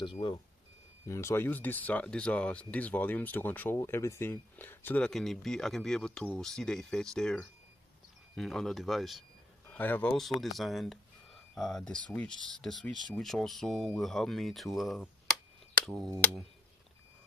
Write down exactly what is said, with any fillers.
as well. Mm, so I use this uh, these uh these volumes to control everything, so that I can be I can be able to see the effects there mm, on the device. I have also designed uh, the switch, the switch which also will help me to uh, to